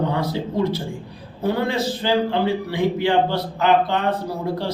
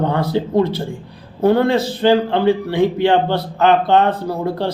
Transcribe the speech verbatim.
वहां से उड़ चले। उन्होंने स्वयं अमृत नहीं पिया, बस आकाश में उड़कर